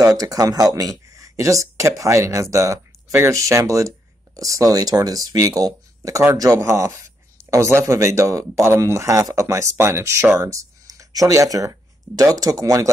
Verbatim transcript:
dog to come help me. He just kept hiding as the figure shambled slowly toward his vehicle. The car drove off. I was left with a the bottom half of my spine in shards. Shortly after, Doug took one glance